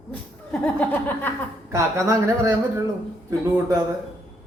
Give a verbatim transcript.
കാക്കാന്ന് അങ്ങനെ പറയാൻ പറ്റുള്ളൂ ചുണ്ടു കൂട്ടാതെ.